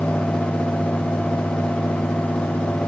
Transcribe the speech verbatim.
(no speech)